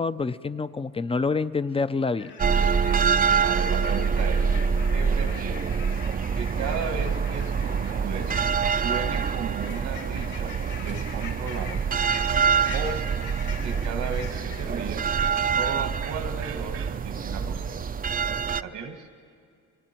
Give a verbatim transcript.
porque es que no, como que no logra entenderla bien. La pregunta es, ¿es sencillo? Que cada vez que es suene como una risa descontrolada, o que cada vez se ríe todo alrededor es una cosa. ¿La tienes?